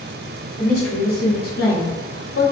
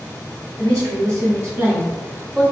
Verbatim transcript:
The mystery was soon explained. On